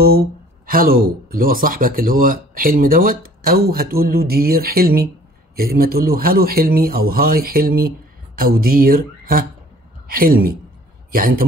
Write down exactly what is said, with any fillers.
هالو اللي هو صاحبك اللي هو حلمي دوت، او هتقول له دير حلمي، يا اما تقول له هالو حلمي او هاي حلمي او دير ها حلمي. يعني انت